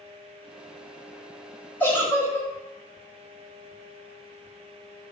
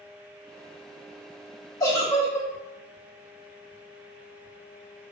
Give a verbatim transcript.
(no speech)